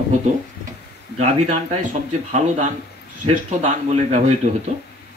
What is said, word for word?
হতো, গাভী দানটাই সবচেয়ে ভালো দান, শ্রেষ্ঠ দান বলে ব্যবহৃত হতো।